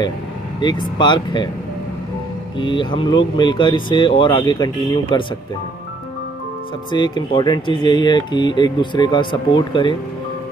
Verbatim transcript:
एक स्पार्क है कि हम लोग मिलकर इसे और आगे कंटिन्यू कर सकते हैं। सबसे एक इम्पॉर्टेंट चीज़ यही है कि एक दूसरे का सपोर्ट करें